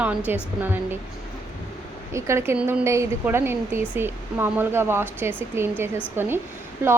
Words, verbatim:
On చేసుకున్నానండి. ఇక్కడ కింద ఉండే ఇది కూడా నేను తీసి మామూలుగా వాష్ చేసి క్లీన్ చేసేసుకొని